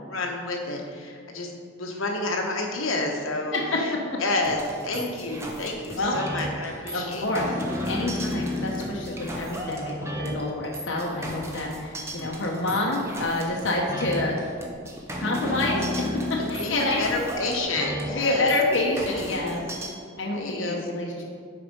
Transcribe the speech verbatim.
run with it. I just was running out of ideas. So, yes, thank you. Thank you so much. Well, I of appreciate course, it. anytime. Best wishes with everything. I hope that it'll excel. I hope that, you know, her mom uh, decides to compromise Be a and better patient. be a better patient. Yes. I hope you Please. guys